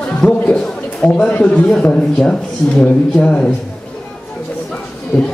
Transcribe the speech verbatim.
Donc, on va applaudir ben, Lucas, si euh, Lucas est...